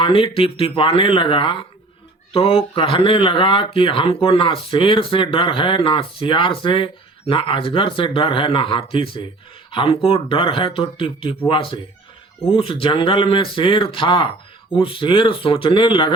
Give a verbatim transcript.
पानी टिप टिपाने लगा तो कहने लगा कि हमको ना शेर से डर है, ना सियार से, ना अजगर से डर है, ना हाथी से, हमको डर है तो टिप टिपुआ से। उस जंगल में शेर था, उस शेर सोचने लगा